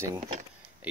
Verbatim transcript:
using